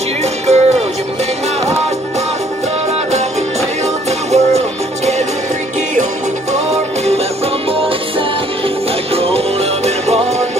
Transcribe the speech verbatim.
You, girl, you make my heart pump, throw like a tail to the world. It's getting freaky on the floor, feel that rumble inside. Like growing up in a barn.